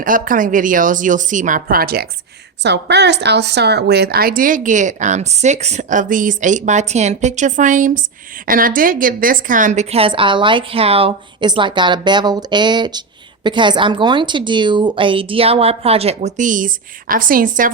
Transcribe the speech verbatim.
upcoming videos, you'll see my projects. So first I'll start with, I did get um, six of these eight by ten picture frames, and I did get this kind because I like how it's like got a beveled edge, because I'm going to do a D I Y project with these. I've seen several